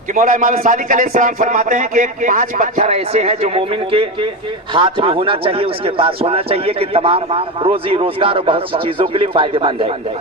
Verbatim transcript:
कि मौला इमाम सादिक अलैहिस्सलाम फरमाते हैं कि एक पांच पत्थर ऐसे हैं जो मोमिन के हाथ में होना चाहिए, उसके पास होना चाहिए कि तमाम रोजी रोजगार और बहुत सी चीजों के लिए फायदेमंद है।